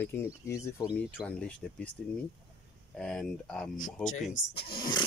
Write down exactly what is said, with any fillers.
making it easy for me to unleash the beast in me, and I'm hoping